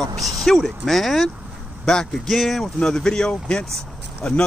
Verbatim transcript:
Putic, man. Back again with another video, hence another